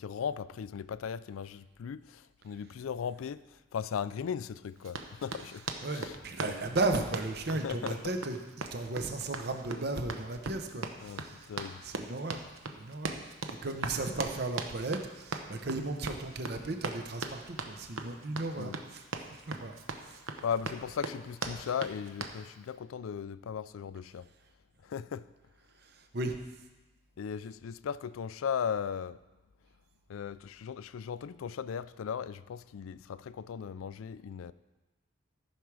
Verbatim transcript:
qui rampent, après ils ont les pattes arrière qui marchent plus. J'en ai vu plusieurs ramper. Enfin, c'est un Gremlin ce truc, quoi. Ouais, puis la, la bave, quoi. Le chien il tourne la tête, il t'envoie cinq cents grammes de bave dans la pièce, quoi. Ouais, c'est une horreur. Et comme ils savent pas faire leur toilette, bah, quand ils montent sur ton canapé, t'as des traces partout, quoi. C'est une horreur. Ouais, bah, c'est pour ça que je suis plus team chat et je, je suis bien content de ne pas avoir ce genre de chien. Oui. Et j'espère que ton chat. Euh, euh, j'ai entendu ton chat derrière tout à l'heure et je pense qu'il sera très content de manger une.